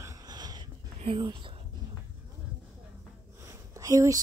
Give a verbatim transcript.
Here goes. Here we